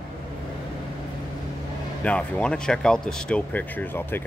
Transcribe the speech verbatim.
Now, if you want to check out the still pictures, I'll take